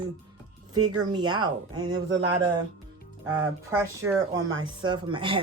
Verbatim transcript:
figure me out. And there was a lot of uh, pressure on myself and my